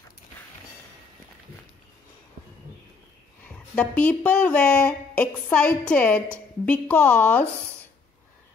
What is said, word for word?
The people were excited because